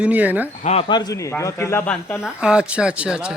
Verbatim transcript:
जुनी आहे ना? हा फार जुनी आहे. जेव्हा किल्ला बांधताना अच्छा अच्छा अच्छा